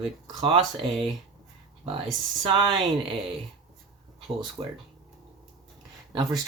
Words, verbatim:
with cos A by sine A whole squared. Now for